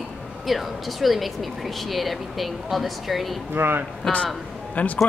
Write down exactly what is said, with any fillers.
you know, just really makes me appreciate everything, all this journey. Right. It's, um, and it's quite